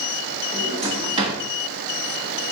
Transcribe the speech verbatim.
(no speech)